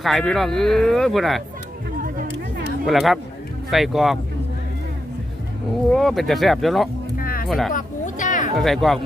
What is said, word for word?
ขายพี่น้องเออพุ่นน่ะพุ่นล่ะครับใส่กรอกโอ้เป็นแต่แซ่บเด้อเนาะพุ่นน่ะใส่กรอกหมูจ้าใส่กรอก